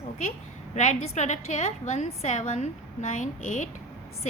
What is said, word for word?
Okay, write this product here, one seven nine eight six.